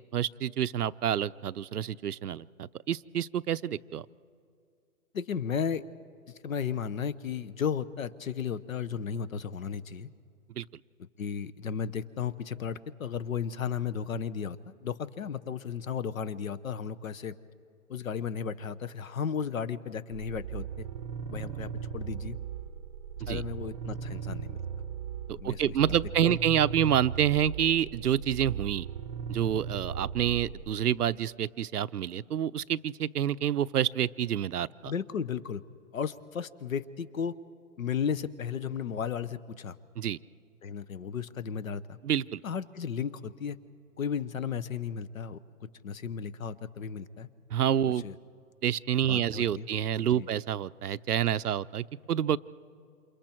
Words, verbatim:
First situation आपका अलग था, दूसरा सिचुएशन अलग था। तो इस चीज़ को कैसे देखते हो आप? देखिए, मैं इसका मेरा यही मानना है कि जो होता है अच्छे के लिए होता है और जो नहीं होता उसे होना नहीं चाहिए। बिल्कुल। क्योंकि जब मैं देखता हूँ पीछे पलट के तो अगर वो इंसान हमें धोखा नहीं दिया होता, धोखा क्या मतलब उस इंसान को धोखा नहीं दिया होता और हम लोग को ऐसे उस गाड़ी में नहीं बैठाया होता, फिर हम उस गाड़ी पे जाके नहीं बैठे होते, भाई हमको यहाँ पे छोड़ दीजिए, शायद जी। हमें वो इतना अच्छा इंसान नहीं मिलता। तो तो मैं ओके, इस तरह मतलब देखता कहीं न हूँ। कहीं आप ये मानते हैं कि जो चीज़ें हुईं, जो अ, आपने दूसरी बार जिस व्यक्ति से आप मिले, तो वो उसके पीछे कहीं न कहीं वो फर्स्ट व्यक्ति ज़िम्मेदार था। बिल्कुल, बिल्कुल। और उस फर्स्ट व्यक्ति को मिलने से पहले जो हमने मोबाइल वाले से पूछा, जी, कहीं न कहीं वो भी उसका ज़िम्मेदार था। बिल्कुल। तो हर चीज़ लिंक होती है, कोई भी इंसान हमें ऐसे ही नहीं मिलता, वो कुछ नसीब में लिखा होता है तभी मिलता है, हाँ, वो कुछ डेस्टिनी ही बातें ऐसी होती हैं। होती है, लूप जी, ऐसा होता है, चयन ऐसा होता है कि खुद ब